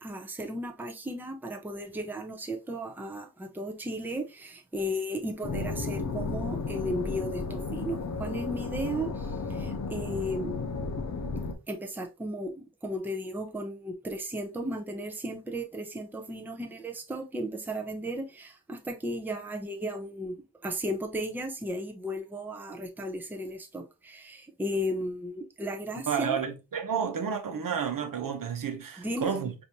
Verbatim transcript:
a hacer una página para poder llegar, ¿no es cierto?, a, a todo Chile eh, y poder hacer como el envío de estos vinos. ¿Cuál es mi idea? Eh, empezar como, como te digo, con trescientos, mantener siempre trescientos vinos en el stock y empezar a vender hasta que ya llegue a, un, a cien botellas y ahí vuelvo a restablecer el stock. Eh, la gracia... Vale, vale. Tengo, tengo una, una, una pregunta, es decir, Dime. ¿cómo funciona?